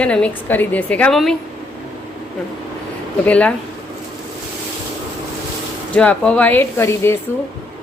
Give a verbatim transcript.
ને મિક્સ કરી દેશે કા મમ્મી. તો પહેલાં જો આ પૌવા એડ કરી દઈશું.